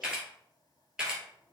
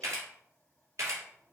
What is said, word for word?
(no speech)